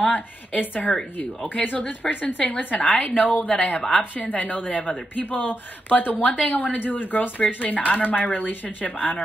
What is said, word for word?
want is to hurt you. Okay, so this person's saying, listen, I know that I have options. I know that I have other people, but the one thing I want to do is grow spiritually and honor my relationship, honor